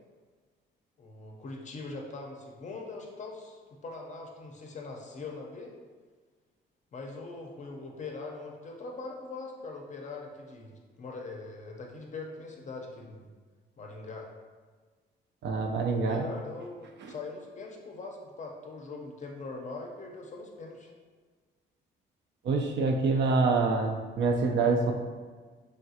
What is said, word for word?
O Curitiba já estava na segunda, acho que tá os- o Paraná, acho que não sei se nasceu na B, mas o, o, o Operário, ontem eu trabalho com o Vasco, cara, o Operário aqui de, de- mora, é, é daqui de perto da minha cidade, aqui, Maringá. Ah, O Maringá. Operário deu, saiu nos pênaltis pro Vasco, empatou o jogo no tempo normal e perdeu só nos pênaltis. Oxe, aqui na minha cidade